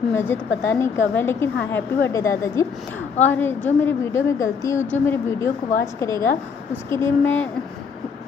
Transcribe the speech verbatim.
मुझे तो पता नहीं कब है, लेकिन हाँ हैप्पी बर्थडे दादाजी। और जो मेरे वीडियो में गलती, जो मेरे वीडियो को वॉच करेगा उसके लिए मैं